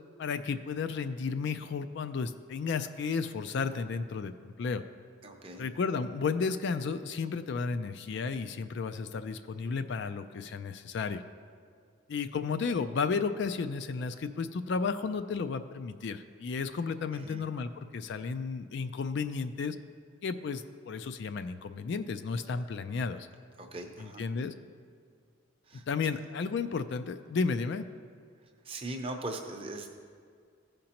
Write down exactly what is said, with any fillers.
para que puedas rendir mejor cuando es tengas que esforzarte dentro de tu empleo. Okey. Recuerda, un buen descanso siempre te va a dar energía y siempre vas a estar disponible para lo que sea necesario. Y como te digo, va a haber ocasiones en las que, pues, tu trabajo no te lo va a permitir, y es completamente Ujú. normal porque salen inconvenientes que, pues, por eso se llaman inconvenientes, no están planeados, Okey, ajá. ¿entiendes? También algo importante dime, dime. Sí, no, pues, es